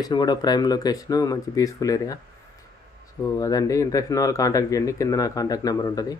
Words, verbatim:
Location కూడా prime location, మంచి peaceful area. So అదండి, ఇంట్రెస్ట్ ఉన్న వాళ్ళు కాంటాక్ట్ చేయండి, కింద నా కాంటాక్ట్ నెంబర్ ఉంటుంది.